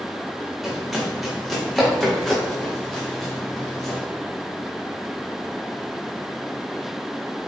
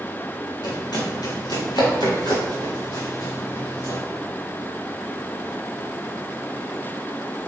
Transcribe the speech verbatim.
(no speech)